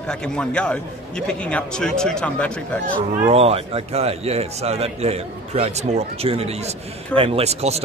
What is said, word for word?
pack in one go, you're picking up two two-ton battery packs. Right, okay, yeah, so that yeah creates more opportunities Correct. and less cost